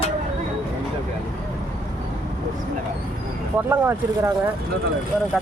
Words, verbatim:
பொருளங்க வச்சுருக்குறாங்க.